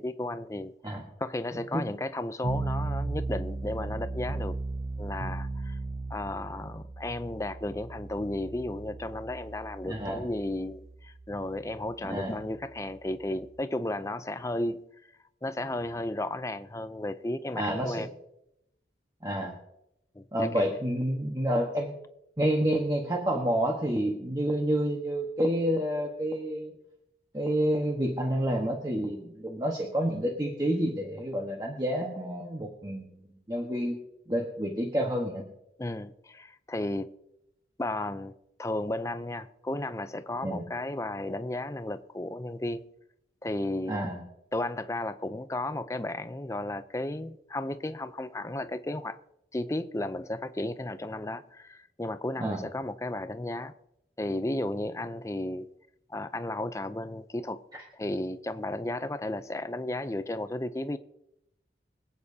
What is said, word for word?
ý của anh thì à. có khi nó sẽ có những cái thông số nó, nó nhất định để mà nó đánh giá được là uh, em đạt được những thành tựu gì, ví dụ như trong năm đó em đã làm được những à. gì, rồi em hỗ trợ à. được bao nhiêu khách hàng, thì thì nói chung là nó sẽ hơi nó sẽ hơi hơi rõ ràng hơn về phía cái mảng à, của em. À, à vậy em nghe nghe nghe khá tò mò thì như như như cái cái cái việc anh đang làm đó thì nó sẽ có những cái tiêu chí gì để gọi là đánh giá một nhân viên lên vị trí cao hơn vậy? Ừ. Thì bà, thường bên anh nha, cuối năm là sẽ có yeah. một cái bài đánh giá năng lực của nhân viên. Thì à. tụi anh thật ra là cũng có một cái bảng gọi là cái không nhất thiết không không hẳn là cái kế hoạch chi tiết là mình sẽ phát triển như thế nào trong năm đó, nhưng mà cuối năm à. mình sẽ có một cái bài đánh giá. Thì ví dụ như anh thì uh, anh là hỗ trợ bên kỹ thuật, thì trong bài đánh giá đó có thể là sẽ đánh giá dựa trên một số tiêu chí ví